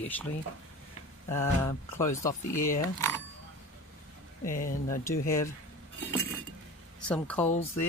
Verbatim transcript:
Actually uh, closed off the air, and I do have some coals there.